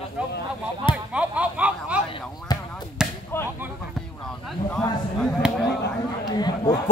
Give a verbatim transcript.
Một thôi, một, một, một, một.